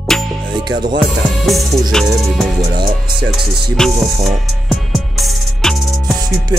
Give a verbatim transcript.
avec à droite un beau projet, mais bon voilà, c'est accessible aux enfants. Super.